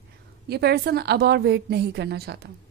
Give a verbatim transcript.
ये पर्सन अब और वेट नहीं करना चाहता,